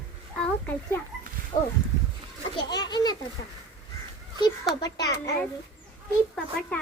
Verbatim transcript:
ഓ കളിക്കാം. ഓ ഓക്കെ, എന്നാ തൊട്ടാ ഹിപ്പപ്പൊട്ടാമസ് ഹിപ്പപ്പൊട്ടാമസ്